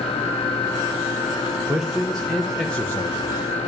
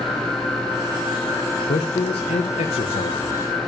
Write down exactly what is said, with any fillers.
Birthdays and exercise.